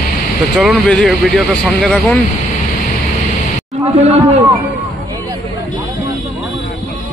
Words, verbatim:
তো চলুন ভিডিওতে সঙ্গে থাকুন।